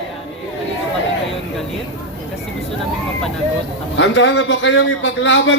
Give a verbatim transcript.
Dito kami ngayon galit kasi gusto namin mapanagot. Handa na ba kayong ipaglaban